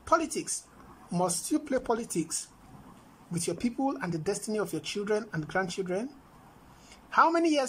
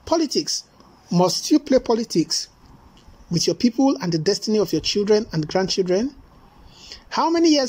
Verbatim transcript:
Politics. Must you play politics with your people and the destiny of your children and grandchildren? How many years